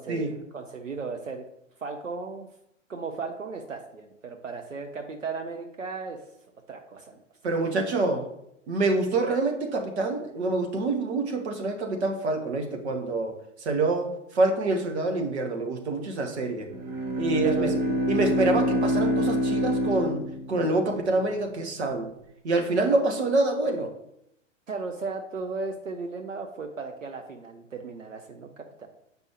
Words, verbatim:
sí. concebido. O sea, Falcon, como Falcon estás bien, pero para ser Capitán América es otra cosa, ¿no? Pero muchacho, me gustó realmente Capitán, me gustó muy mucho el personaje de Capitán Falcon, ¿viste? Cuando salió Falcon y el Soldado del Invierno, me gustó mucho esa serie. Y me, y me esperaba que pasaran cosas chidas con, con el nuevo Capitán América, que es Sam. Y al final no pasó nada bueno. Claro, o sea, todo este dilema fue para que a la final terminara siendo Capitán.